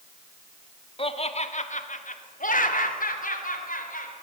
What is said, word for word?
(no speech)